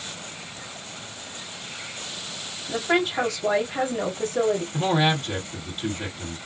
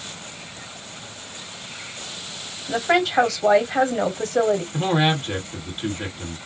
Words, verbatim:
The French housewife has no facility. The more abject of the two victims